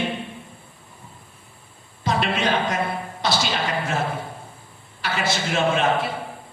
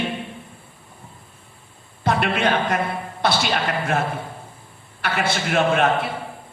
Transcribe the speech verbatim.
pandemi akan pasti akan berakhir, akan segera berakhir.